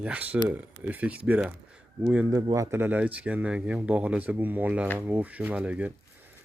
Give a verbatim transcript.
yaxshi effekt beradi. Bu endi bu atalalar ichgandan keyin xudo xolasa bu mollar ham o'pishim haligi